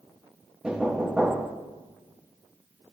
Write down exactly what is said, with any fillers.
(no speech)